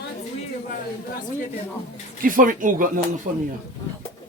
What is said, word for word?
Ki fami ou got nan fami ya?